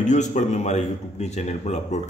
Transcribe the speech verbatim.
videos पण मैं मारा यूट्यूब चैनल पर अपलोड